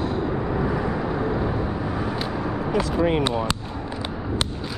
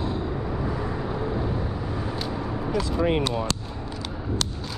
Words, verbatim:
This green one.